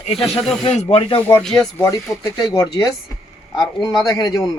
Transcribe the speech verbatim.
এটার সাথে friends বডিটাও gorgeous, body প্রত্যেকটাই গর্জিয়াস। আর ওন্না দেখেন, এই যে ওন্না